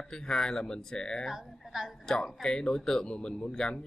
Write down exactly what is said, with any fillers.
Thứ hai là mình sẽ chọn cái đối tượng mà mình muốn gắn.